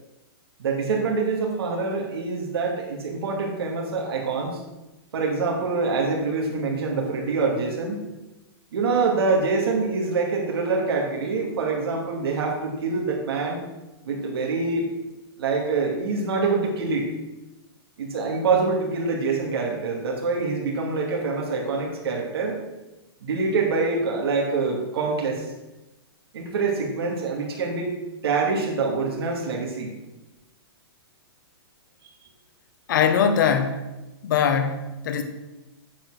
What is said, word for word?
The disadvantages of horror is that it's important famous uh, icons. For example, as I previously mentioned, the Freddy or Jason. You know, the Jason is like a thriller category. For example, they have to kill that man with very like uh, he is not able to kill it. It's uh, impossible to kill the Jason character. That's why he's become like a famous iconic character, deleted by uh, like uh, countless interface segments, uh, which can be tarnish the original's legacy. I know that, but that is